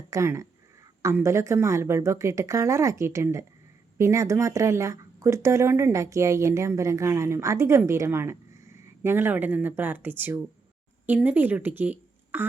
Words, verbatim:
ാണ് അമ്പലമൊക്കെ മാൽബൾബൊക്കെ ഇട്ട് കളറാക്കിയിട്ടുണ്ട്. പിന്നെ അതുമാത്രമല്ല, കുരുത്തോല കൊണ്ടുണ്ടാക്കിയ അയ്യൻ്റെ അമ്പലം കാണാനും അതിഗംഭീരമാണ്. ഞങ്ങൾ അവിടെ നിന്ന് പ്രാർത്ഥിച്ചു. ഇന്ന് പീലുട്ടിക്ക്